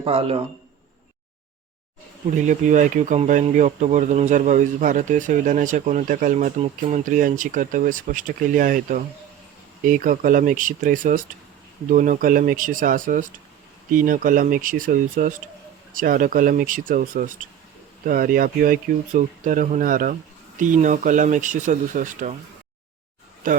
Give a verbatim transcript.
पाहिलं. पुढील PYQ combine बी October दोन हजार बावीस. भारतीय संविधानाच्या कोणत्या कलमात मुख्यमंत्री यांची कर्तव्ये स्पष्ट केली आहेत? एक कलम एकशे त्रेसष्ट, दोन कलम एकशे सहासष्ट, तीन कलम एकशे सदुसष्ट, चार कलम एकशे चौसष्ट. तर या पीवायक्यूचं उत्तर होणार तीन कलम एकशे सदुसष्ट.